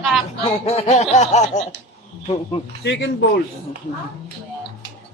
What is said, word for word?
Chicken balls.